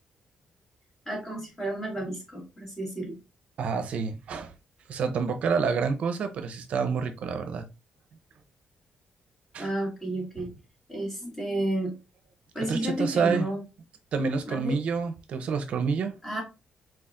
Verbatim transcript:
Ah, como si fuera un malvavisco, por así decirlo. Ajá, sí. O sea, tampoco era la gran cosa, pero sí estaba muy rico, la verdad. Ah, ok, ok. Este, ¿Qué pues otros fíjate chetos que hay? no, También los ¿mande? colmillo. ¿Te gustan los colmillo? Ah,